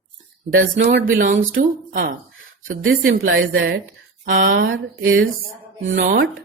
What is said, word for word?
does not belongs to R. So this implies that R is not